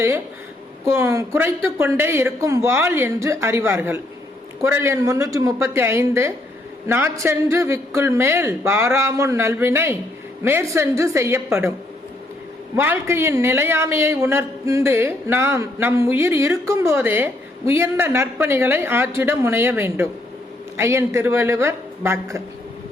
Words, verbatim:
குறைத்து கொண்டே இருக்கும் வாள் என்று அறிவார்கள். குறள் எண் முன்னூற்றி முப்பத்தி ஐந்து. நாச்சென்று விக்குள் மேல் வாராமுன் நல்வினை மேற்சென்று செய்யப்படும். வாழ்க்கையின் நிலையாமையை உணர்ந்து நாம் நம் உயிர் இருக்கும் போதே உயர்ந்த நற்பணிகளை ஆற்றிட முனைய வேண்டும். ஐயன் திருவள்ளுவர். வாக்கு.